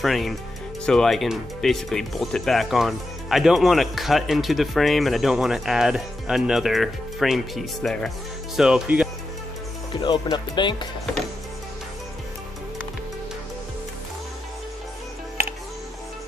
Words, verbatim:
frame so I can basically bolt it back on. I don't want to cut into the frame, and I don't want to add another frame piece there. So if you guys could open up the bank.